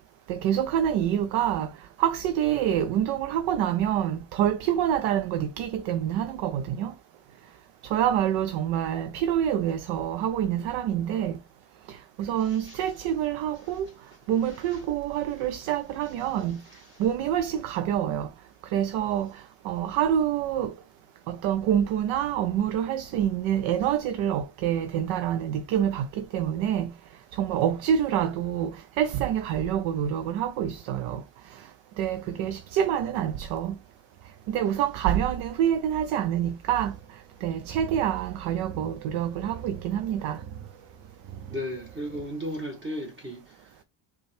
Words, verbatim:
근데 계속하는 이유가 확실히 운동을 하고 나면 덜 피곤하다는 걸 느끼기 때문에 하는 거거든요. 저야말로 정말 피로에 의해서 하고 있는 사람인데 우선 스트레칭을 하고 몸을 풀고 하루를 시작을 하면 몸이 훨씬 가벼워요. 그래서 어, 하루 어떤 공부나 업무를 할 수 있는 에너지를 얻게 된다라는 느낌을 받기 때문에 정말 억지로라도 헬스장에 가려고 노력을 하고 있어요. 근데 그게 쉽지만은 않죠. 근데 우선 가면은 후회는 하지 않으니까 네, 최대한 가려고 노력을 하고 있긴 합니다. 네, 그리고 운동을 할 때 이렇게